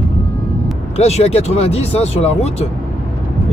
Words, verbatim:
Donc là, je suis à quatre-vingt-dix hein, sur la route.